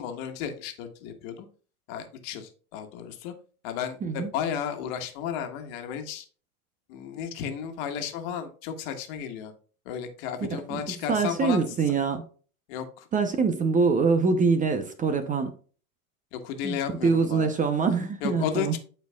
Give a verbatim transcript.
Ondan önce de üç dört yıl yapıyordum. Yani üç yıl daha doğrusu. Ya Hı ben hı. de bayağı uğraşmama rağmen yani ben hiç ne kendimi paylaşma falan çok saçma geliyor. Böyle kıyafetimi Ya falan sen çıkarsam şey falan misin ya? yok. Sen şey misin bu e, hoodie ile spor yapan Yok, hudiyle bir yapmıyorum bu uzun arada. eşofman? Yok, Ha, o da tamam.